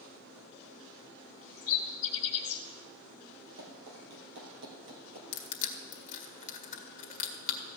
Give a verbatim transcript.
(no speech)